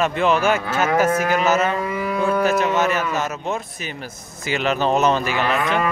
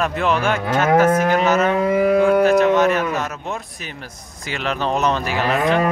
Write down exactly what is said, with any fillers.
Bu yoqda katta sigirlar ham, o'rtacha variantlari bor. Semiz sigirlardan olaman deganlar uchun.